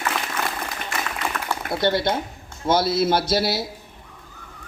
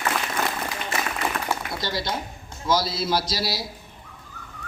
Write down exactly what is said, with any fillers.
okay బేటా, వాళ్ళు ఈ మధ్యనే